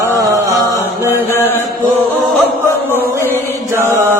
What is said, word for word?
رب کو